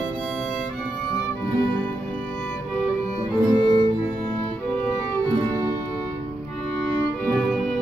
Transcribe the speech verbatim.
(no speech)